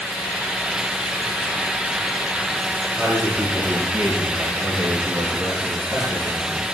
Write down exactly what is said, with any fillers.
Anche tipo di piedi, quando si va a